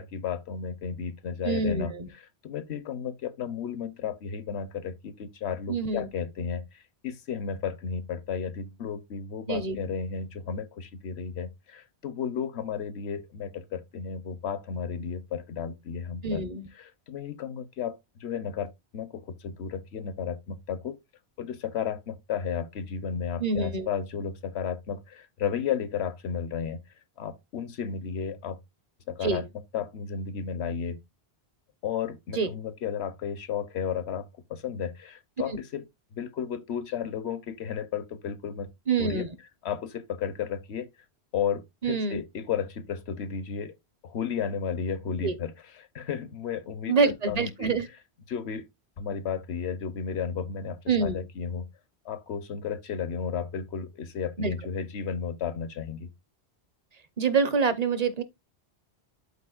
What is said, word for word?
की बातों में कहीं बीत ना जाए, है ना? हुँ। तो मैं तो ये कहूँगा कि अपना मूल मंत्र आप यही बना कर रखिए कि चार हुँ, लोग क्या हुँ। कहते हैं, इससे हमें फ़र्क नहीं पड़ता। यदि लोग भी वो जी, बात जी। कह रहे हैं जो हमें खुशी दे रही है, तो वो लोग हमारे लिए मैटर करते हैं, वो बात हमारे लिए फ़र्क डालती है हम पर। हुँ। तो मैं यही कहूँगा कि आप जो है नकारात्मक को खुद से दूर रखिए, नकारात्मकता को, और जो सकारात्मकता है आपके जीवन में, हुँ, आपके हुँ, हुँ। आस-पास जो लोग सकारात्मक रवैया लेकर आपसे मिल रहे हैं, आप उनसे मिलिए, आप जी, सकारात्मकता अपनी ज़िंदगी में लाइए। और मैं जी। कहूँगा कि अगर आपका ये शौक है और अगर आपको पसंद है, तो आप हुँ, इसे बिल्कुल वो दो चार लोगों के कहने पर तो बिल्कुल मत छोड़िए। हुँ, आप उसे पकड़ कर रखिए और फिर से हुँ। एक और अच्छी प्रस्तुति दीजिए। होली आने वाली है, होली जी, पर। मैं उम्मीद बिल्कुल, करता हूँ कि बिल्कुल। जो भी हमारी बात हुई है, जो भी मेरे अनुभव मैंने आपसे हुँ, साझा किए हों, आपको सुनकर अच्छे लगे हों और आप बिल्कुल इसे अपने बिल्कुल। जो है जीवन में उतारना चाहेंगी। जी, बिल्कुल, आपने मुझे इतनी